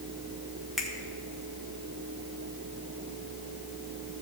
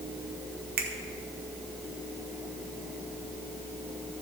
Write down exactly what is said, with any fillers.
(no speech)